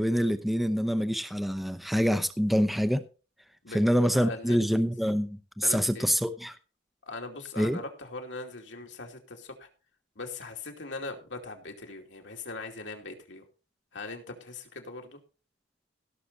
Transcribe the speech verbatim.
بين الاتنين ان انا ما اجيش على حاجه قدام حاجه. في ان انا بص مثلا بنزل انا الجيم الساعه انا ستة الصبح. انا بص انا ايه. جربت حوار ان انا انزل الجيم الساعه ستة الصبح. بس حسيت ان انا بتعب بقيه اليوم، يعني بحس ان انا عايز انام بقيه اليوم. هل انت بتحس بكده برضو؟